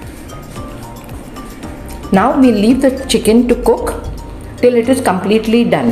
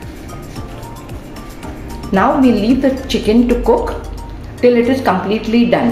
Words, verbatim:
Now we leave the chicken to cook till it is completely done.